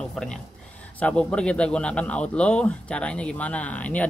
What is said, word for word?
subwoofernya. Subwoofer kita gunakan outlaw, caranya gimana? Ini